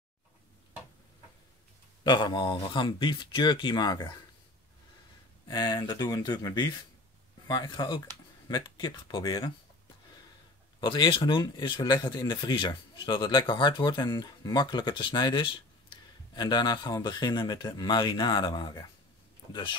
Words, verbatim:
Dag allemaal, we gaan beef jerky maken. En dat doen we natuurlijk met beef. Maar ik ga ook met kip proberen. Wat we eerst gaan doen is we leggen het in de vriezer. Zodat het lekker hard wordt en makkelijker te snijden is. En daarna gaan we beginnen met de marinade maken. Dus